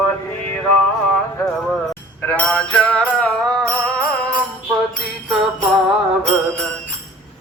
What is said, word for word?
राघव राजा राम पतित पावन